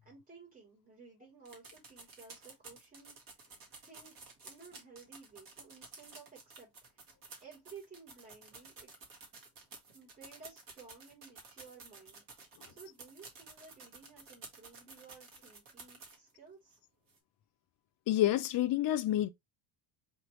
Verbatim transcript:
And thinking, reading also teaches the questions things in a healthy way. So instead of accept everything blindly, it build a strong and mature mind. So do you feel that reading has improved your thinking skills? Yes, reading has made